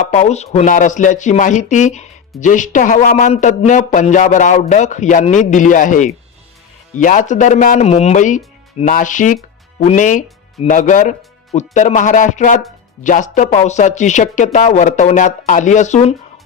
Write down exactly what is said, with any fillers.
पाऊस होणार असल्याची माहिती ज्येष्ठ हवामान तज्ज्ञ पंजाबराव डख यांनी दिली आहे। याच दरम्यान मुंबई, नाशिक, पुणे, नगर, उत्तर महाराष्ट्रात जास्त पावसाची शक्यता वर्तवण्यात आली असून